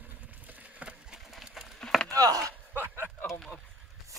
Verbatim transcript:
Oh, almost.